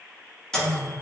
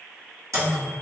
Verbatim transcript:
(no speech)